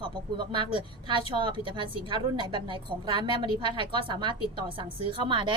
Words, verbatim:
ขอบพระคุณมากๆเลยถ้าชอบผลิตภัณฑ์สินค้ารุ่นไหนแบบไหนของร้านแม่มณีผ้าไทยก็สามารถติดต่อสั่งซื้อเข้ามาได้